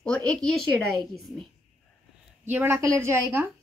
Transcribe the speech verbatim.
और एक ये शेड आएगी इसमें, ये वाला कलर जाएगा